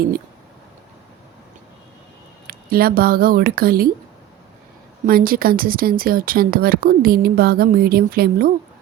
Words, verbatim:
ఇలా బాగా ఉడకాలి. మంచి కన్సిస్టెన్సీ వచ్చేంత వరకు దీన్ని బాగా మీడియం ఫ్లేమ్లో